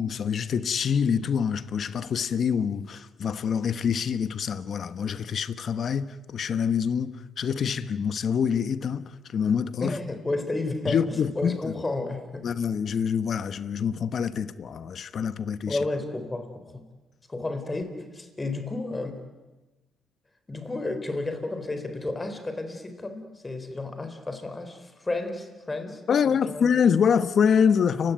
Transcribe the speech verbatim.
où ça va juste être chill et tout, hein. Je ne suis pas trop série où il va falloir réfléchir et tout ça. Voilà, moi je réfléchis au travail, quand je suis à la maison, je réfléchis plus. Mon cerveau, il est éteint, je le mets en mode off. Ouais, Steve. Je Ouais, je profite. comprends, ouais. Ouais, ouais, je, je, voilà, je, je me prends pas la tête, quoi. Je suis pas là pour Ouais, réfléchir. ouais, je comprends, je comprends. Je comprends, mais Steve. Et du coup, euh, du coup, euh, tu regardes quoi comme série? C'est plutôt H quand t'as dit sitcom? C'est c'est genre H, façon H, Friends, Friends, Ouais, ouais, tu vois? Friends, voilà, Friends,